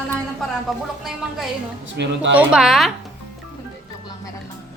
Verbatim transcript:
Nanahin ng paraan, pabulok na yung mangga eh, no? Meron tayo. Ito ba? Joke lang, meron lang.